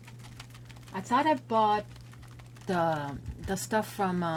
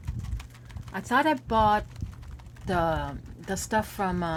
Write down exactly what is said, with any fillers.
I thought I bought the the stuff from uh,